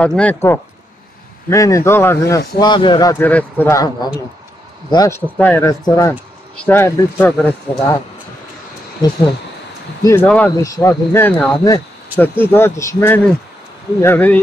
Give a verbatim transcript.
Kad neko meni dolazi na slavlje radi restorana, zašto taj restoran? Šta je bit tog restorana? Mislim, ti dolaziš radi mene, a ne da ti dođeš meni jer